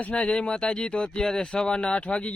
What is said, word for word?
જય માતાજી। તો અત્યારે સવારના આઠ વાગી